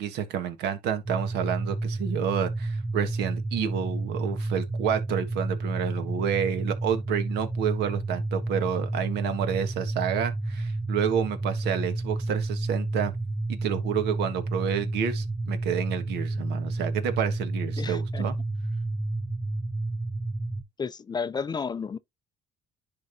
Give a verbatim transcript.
franquicias que me encantan. Estamos hablando, qué sé yo, Resident Evil, uf, el cuatro y fue donde primera vez lo jugué. Los Outbreak no pude jugarlos tanto, pero ahí me enamoré de esa saga. Luego me pasé al Xbox trescientos sesenta y te lo juro que cuando probé el Gears, me quedé en el Gears, hermano. O sea, ¿qué te parece el Gears? ¿Te gustó? Pues la verdad no, no,